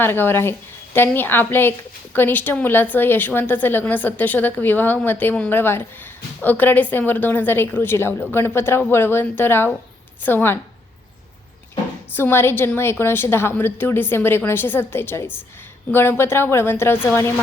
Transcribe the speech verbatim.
मार्गावर आहे. त्यांनी आपल्या एक कनिष्ठ मुलाचं यशवंतचं लग्न सत्यशोधक विवाह मते मंगळवार अकरा डिसेंबर दोन हजार एक रोजी लावलं. गणपतराव बळवंतराव चव्हाण, सुमारे जन्म एकोणीसशे दहा, मृत्यू डिसेंबर एकोणीसशे सत्तेचाळीस. गणपतराव बळवंतराव चव्हाण हे